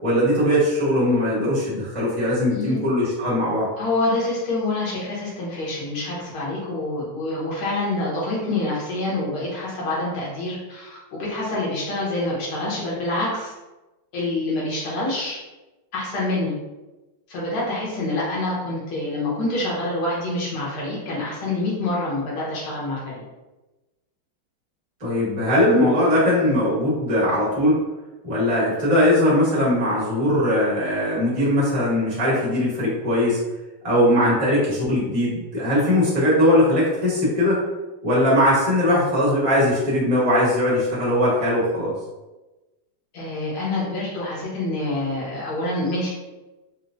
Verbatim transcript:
والّا دي طبيعة الشغل هُم ما يقدروش يتدخّلوا فيها، لازم الteam إمم. كلّه يشتغل مع بعض؟ هو ده system وأنا شايفاه system فاشل مش هاكذب عليك، و و وفعلًا ضاغطني نفسيًا، وبقيت حاسة بعدم تقدير، وبقيت حاسة اللي بيشتغل زي اللي ما بيشتغلش، بل بالعكس اللي ما بيشتغلش أحسن منّي، فبدأت أحس إن لأ، أنا كنت لمّا كنت شغّالة لوحدي مش مع فريق كان أحسن لي مِيّة مرّة أمّا بدأت أشتغل مع فريق. طيب هل الموضوع ده كان موجود على طول، والّا ابتدى يظهر مثلًا مع ظهور آآ مدير مثلًا مش عارف يدير الفريق كويس، أو مع انتقالِك لشغل جديد، هل في مستجد هو اللي خلّاكِ تحسّي بكده، والّا مع السِن الواحد خلاص بيبقى عايز يشتري دماغه وعايز يقعد يشتغل هو لحاله وخلاص؟ آآ أنا كبرت وحسيت إن أولًا ماشي